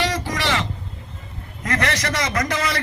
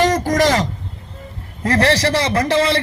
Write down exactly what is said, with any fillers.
ಕೂಡ ಈ ದೇಶದ ಬಂಡವಾಳ